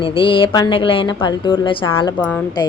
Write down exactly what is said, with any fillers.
ఇది ఏ పండుగలైనా పల్లెటూరులో చాలా బాగుంటాయి.